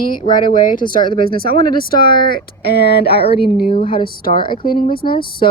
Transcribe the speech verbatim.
right away to start the business I wanted to start, and I already knew how to start a cleaning business, so